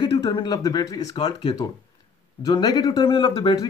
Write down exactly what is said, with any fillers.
Negative terminal of the battery is called cathode. जो negative terminal of the battery